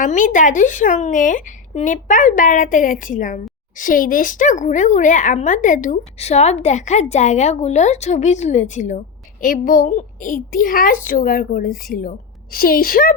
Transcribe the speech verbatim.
আমি দাদুর সঙ্গে নেপাল বেড়াতে গেছিলাম। সেই দেশটা ঘুরে ঘুরে আমার দাদু সব দেখার জায়গাগুলোর ছবি তুলেছিল এবং ইতিহাস জোগাড় করেছিল। সেই সব